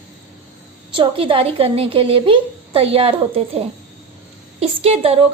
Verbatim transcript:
चौकीदारी करने के लिए भी तैयार होते थे। इसके दरोगा